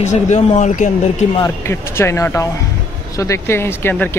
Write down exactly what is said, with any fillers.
देख सकते हो मॉल के अंदर की मार्केट चाइना टाउन। सो देखते हैं इसके अंदर क्या